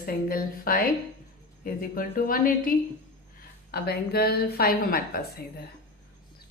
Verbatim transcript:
Angle five is equal to one eighty. अब angle five हमारे पास है इधर,